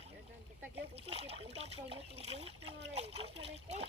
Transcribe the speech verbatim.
Tao kêu cũng có chụp tượng tao phơi nó cũng giống thôi, để cho nó